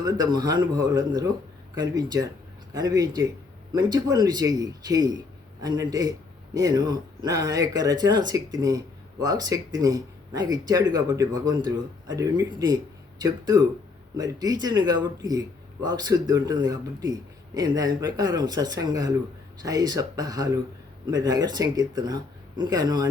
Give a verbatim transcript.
పెద్ద మహానుభావులందరూ కనిపించారు. కనిపించి మంచి పనులు చెయ్యి చెయ్యి అనంటే నేను నా యొక్క రచనా శక్తిని వాక్శక్తిని నాకు ఇచ్చాడు కాబట్టి భగవంతుడు ఆ రెండింటినీ చెప్తూ, మరి టీచర్ని కాబట్టి వాక్శుద్ధి ఉంటుంది కాబట్టి నేను దాని ప్రకారం సత్సంగాలు, సాయి సప్తాహాలు, మరి నగర సంకీర్తన, ఇంకాను